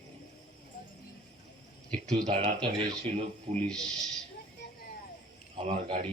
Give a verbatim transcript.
একটু দাঁড়াতে হয়েছিল, পুলিশ আমার গাড়ি